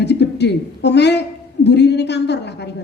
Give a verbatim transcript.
Wajib gede. Omae mburi ini kantor lah Pak.